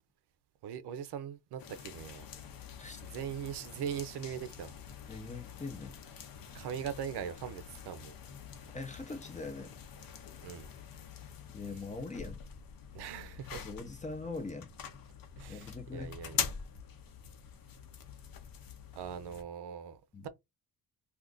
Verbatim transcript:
おじおじさんなった気分や。全員全員一緒に見えてきた。何言ってんの。髪型以外は判別つかんもん。え、二十歳だよね。うん。いや、もう煽りやん。おじさん煽りやん。やめてくれ。いやいやいや。あのー、